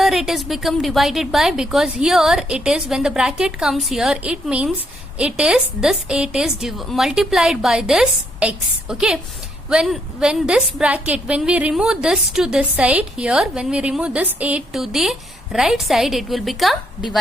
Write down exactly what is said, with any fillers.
Here it is become divided by, because here it is when the bracket comes here, it means it is this eight is multiplied by this x. Okay. When when this bracket, when we remove this to this side here, when we remove this eight to the right side, it will become divided.